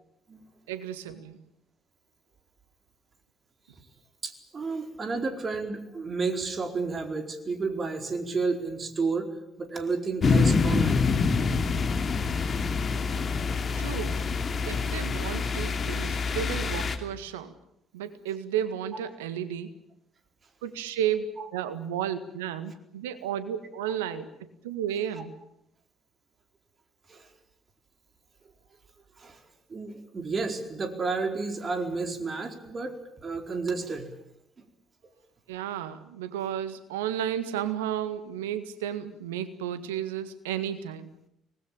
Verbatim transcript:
aggressively. Um, another trend mixed shopping habits. People buy essential in store, but everything else online. True, if they want history, they will walk to a shop. But if they want a L E D foot shaped uh, wall lamp, they order online at two a m. Yes, the priorities are mismatched but uh, consistent. Yeah, because online somehow makes them make purchases anytime.